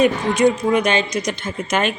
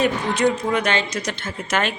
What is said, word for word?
পুজোর পুরো দায়িত্বটা থাকে, তাই